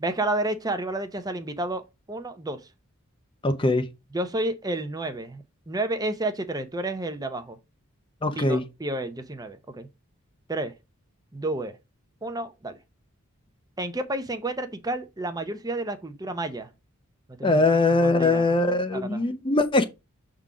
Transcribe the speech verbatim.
¿Ves que a la derecha, arriba a la derecha sale invitado uno, dos? Ok, Yo soy el nueve. nueve S H tres. Tú eres el de abajo. ok. Pío, Pío él, yo soy nueve. Ok. tres, dos, uno, dale. ¿En qué país se encuentra Tikal, la mayor ciudad de la cultura maya? No tengo ni puta idea. Eh, Acá está.